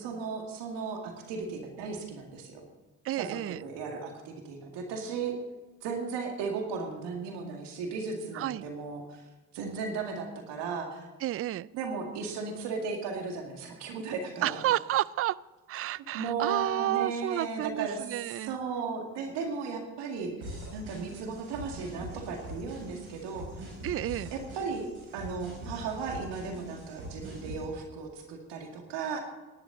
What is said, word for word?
その、そのアクティビティが大好きなんですよ。え家族え、ええ。でやるアクティビティが。で、私、全然絵心も何にもないし、美術なんてはい。もう全然ダメだったから、ええええ。でも一緒に連れて行かれるじゃないですか、兄弟だから。もうああ、そうだっね、だからたんですね。そう、で、でもやっぱり、なんか三つ子の魂なんとかって言うんですけど、ええええ。やっぱりあの母は今でもなんか自分で洋服を作ったりとか